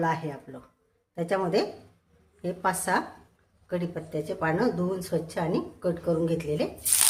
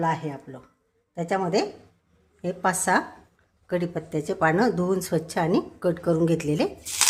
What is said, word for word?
आहे आपलं. त्याच्यामध्ये हे पाच सहा कढीपत्त्याचे पानं धुवून स्वच्छ आणि कट करून घेतलेले